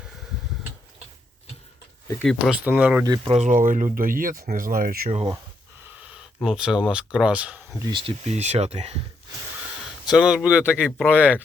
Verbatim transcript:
який в простонароді прозвали людоєд, не знаю чого. Ну це у нас крас двісті п'ятдесят. Це у нас буде такий проект.